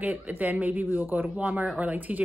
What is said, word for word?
then maybe we will go to Walmart or like T J